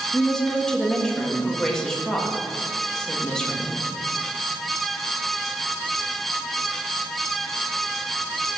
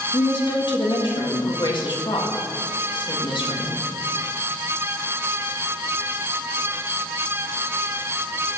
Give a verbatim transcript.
"He was married to the matron of Grace's Rock," said Miss Wren.